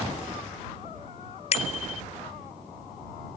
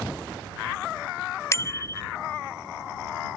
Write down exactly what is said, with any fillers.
(no speech)